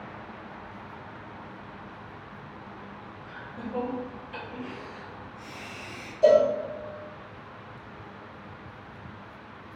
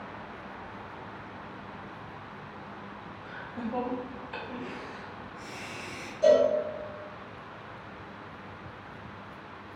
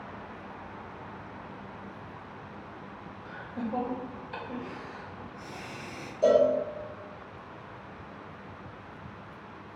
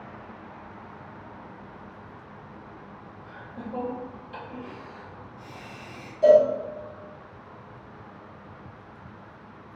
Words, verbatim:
(no speech)